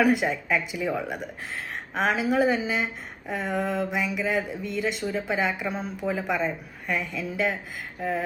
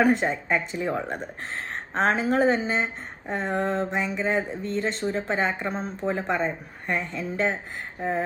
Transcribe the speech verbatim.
Actually ഉള്ളത്. ആണുങ്ങൾ തന്നെ ഭയങ്കര വീരശൂര പരാക്രമം പോലെ പറയും. എൻ്റെ